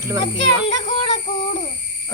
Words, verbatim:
വീട്ടിൽ വർക്ക് ചെയ്യുക.